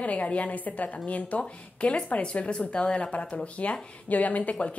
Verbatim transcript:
agregarían a este tratamiento, qué les pareció el resultado de la aparatología y obviamente cualquier